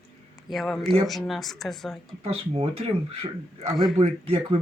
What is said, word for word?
Я вам должна сказать. Посмотрим. А вы будете, як ви